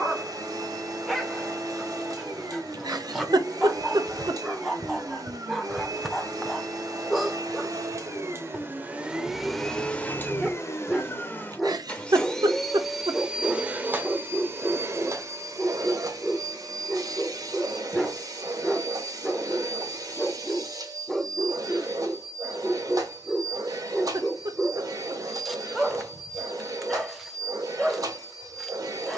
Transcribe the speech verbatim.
(no speech)